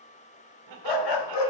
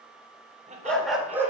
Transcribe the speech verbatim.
internet